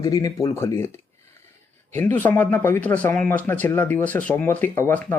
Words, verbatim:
ગીરીની pole ખોલી હતી. હિન્દુ સમાજના પવિત્ર શ્રાવણ માસના છેલ્લા દિવસે સોમવતી અમાસના